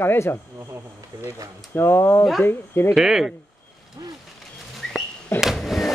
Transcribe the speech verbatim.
Cabeza. No, sí, tiene que...